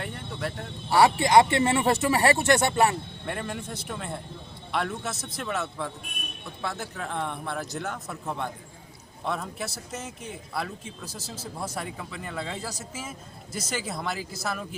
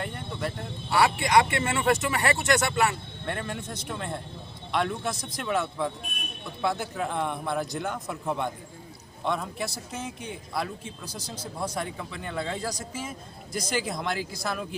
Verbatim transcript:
तो बेटर। आपके आपके मैनिफेस्टो में है कुछ ऐसा प्लान? मेरे मैनिफेस्टो में है, आलू का सबसे बड़ा उत्पादक उत्पादक हमारा जिला फर्रुखाबाद है, और हम कह सकते हैं कि आलू की प्रोसेसिंग से बहुत सारी कंपनियां लगाई जा सकती हैं, जिससे कि हमारे किसानों की